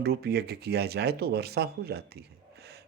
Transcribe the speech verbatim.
रूप यज्ञ किया जाए तो वर्षा हो जाती है।